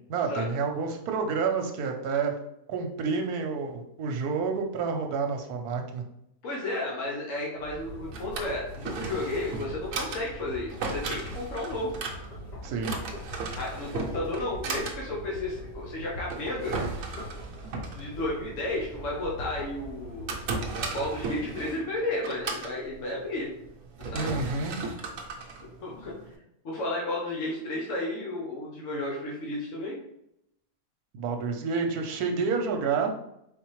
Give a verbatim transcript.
Não, tem alguns programas que até comprimem o, o jogo para rodar na sua máquina. Pois é, mas, é, mas o, o ponto é, no videogame você não consegue fazer isso, você tem que comprar um novo. Sim. Ah, no computador não, mesmo que o seu P C seja capenga de dois mil e dez, tu vai botar aí o Baldur's Gate três, ele vai ver, mas ele vai, ele vai abrir. Uhum. Vou falar em Baldur's Gate três, tá aí um dos meus jogos preferidos também. Baldur's Gate, eu cheguei a jogar,